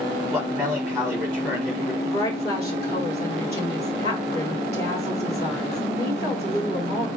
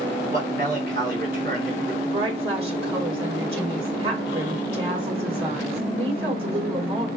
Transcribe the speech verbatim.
What melancholy return have you... Bright flash of colors on Virginia's hat brim dazzled his eyes. He felt a little alarmed.